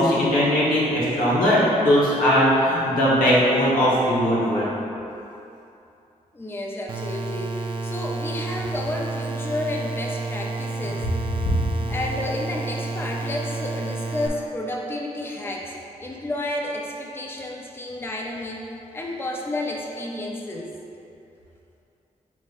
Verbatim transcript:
internet is stronger, tools are the backbone of remote work. Yes, absolutely. So we have covered future and best practices. And uh, in the next part, let's uh, discuss productivity hacks, employer expectations, team dynamic, and personal experiences.